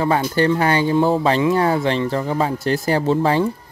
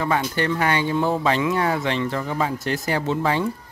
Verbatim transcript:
Các bạn thêm hai cái mẫu bánh dành cho các bạn chế xe bốn bánh.